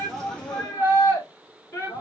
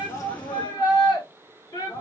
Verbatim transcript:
(no speech)